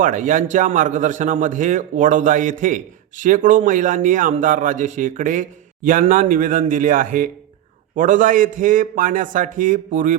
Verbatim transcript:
यांच्या मार्गदर्शनामध्ये वडोदा येथे शेकडो महिलांनी आमदार राजेश शेकडे यांना निवेदन दिले आहे। वडोदा येथे पाण्यासाठी पूर्वी